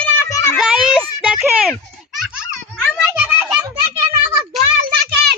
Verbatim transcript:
guys দেখেন